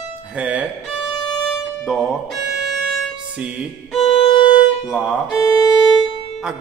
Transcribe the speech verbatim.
Ré, Dó, Si, Lá.